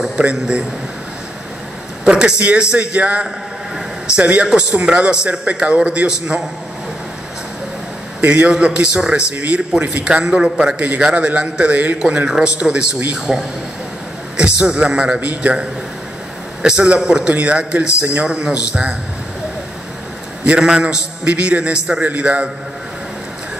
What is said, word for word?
sorprende, porque si ese ya se había acostumbrado a ser pecador, Dios no, y Dios lo quiso recibir purificándolo para que llegara delante de él con el rostro de su Hijo. Eso es la maravilla, esa es la oportunidad que el Señor nos da. Y hermanos, vivir en esta realidad